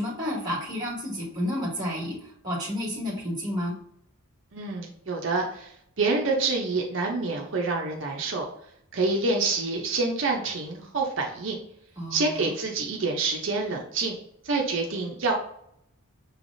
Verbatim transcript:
什么办法可以让自己不那么在意，保持内心的平静吗？嗯，有的，别人的质疑难免会让人难受，可以练习先暂停后反应，先给哦，自己一点时间冷静，再决定要